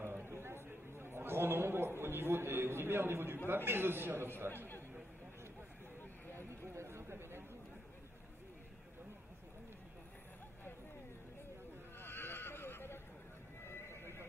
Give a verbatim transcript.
grand nombre au niveau des, au niveau, au niveau du plat, mais aussi un obstacle.